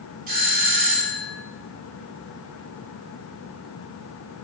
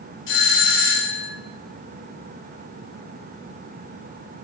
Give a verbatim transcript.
(no speech)